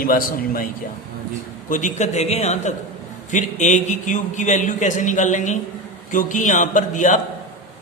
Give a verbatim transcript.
बात समझ में आई क्या? कोई दिक्कत है क्या यहाँ तक? फिर ए की क्यूब की वैल्यू कैसे निकाल लेंगे? क्योंकि यहाँ पर दिया